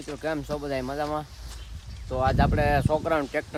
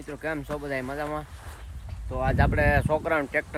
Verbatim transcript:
મિત્રો કેમ છો બધા મજામાં? તો આજ આપણે છોકરાનું ટ્રેક્ટર